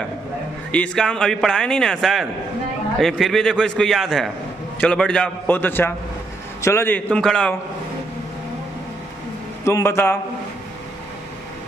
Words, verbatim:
इसका हम अभी पढ़ाए नहीं ना सर, फिर भी देखो इसको याद है। चलो बैठ जाओ, बहुत अच्छा। चलो जी तुम खड़ा हो, तुम बताओ।